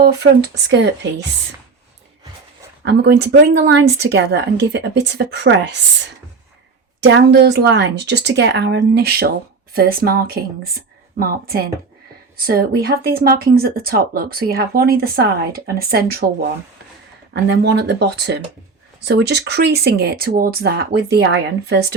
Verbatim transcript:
front skirt piece, and we're going to bring the lines together and give it a bit of a press down those lines just to get our initial first markings marked in. So we have these markings at the top, look, so you have one either side and a central one, and then one at the bottom. So we're just creasing it towards that with the iron first